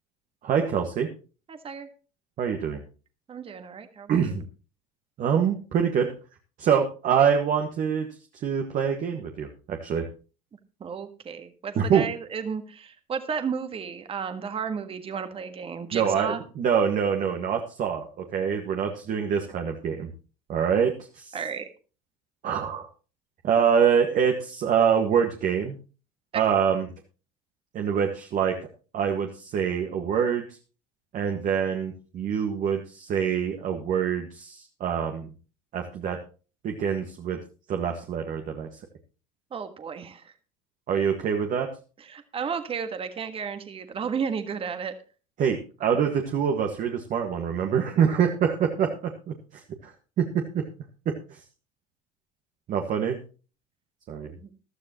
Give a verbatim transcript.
Hi, Kelsey. Hi, Sagar. How are you doing? I'm doing all right. How are you? Um, pretty good. So I wanted to play a game with you, actually. Okay. What's the guy in what's that movie? Um, the horror movie. Do you want to play a game? No, I Jigsaw? no, no, no, not Saw. Okay, we're not doing this kind of game. All right. All right. Uh, it's a word game. Okay. Um, in which like I would say a word, and then you would say a word um after that begins with the last letter that I say. Oh boy. Are you okay with that? I'm okay with it. I can't guarantee you that I'll be any good at it. Hey, out of the two of us, you're the smart one, remember? Not funny? Sorry.